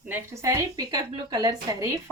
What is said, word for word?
next sari peacock blue colour sari,